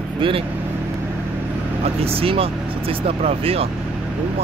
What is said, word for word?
verem aqui em cima, não sei se dá pra ver, ó, uma